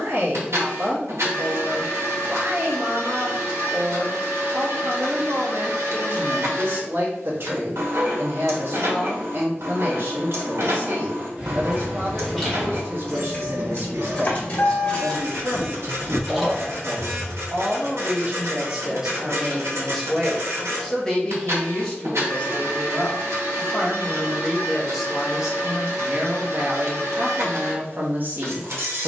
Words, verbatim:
Hi, Papa, or why, Mama, or I'll come in a moment. Benjamin disliked the trip and had a strong inclination to go to sea, but his father opposed his wishes in this respect and determined to keep all at home. All Norwegian bedsteads are made in this way, so they became used to it as they grew up. The farm where Marie lived lies in a narrow valley half a mile from the sea.